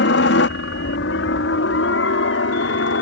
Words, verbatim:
(no speech)